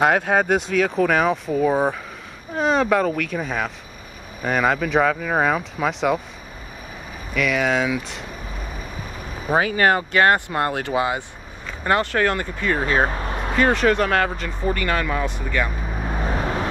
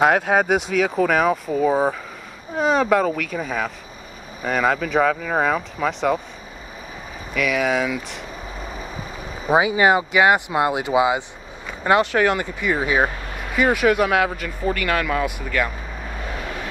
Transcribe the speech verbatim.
I've had this vehicle now for uh, about a week and a half, and I've been driving it around myself, and right now, gas mileage wise, and I'll show you on the computer here, the computer shows I'm averaging forty-nine miles to the gallon.